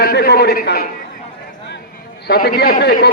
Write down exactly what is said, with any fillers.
কমরিক খান সাথে কি আছে?